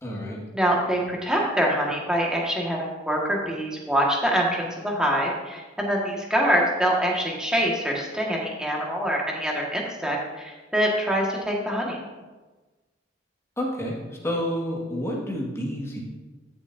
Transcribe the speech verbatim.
Now, they protect their honey by actually having worker bees watch the entrance of the hive, and then these guards, they'll actually chase or sting any animal or any other insect that tries to take the honey.